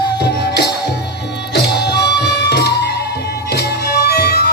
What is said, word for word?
(no speech)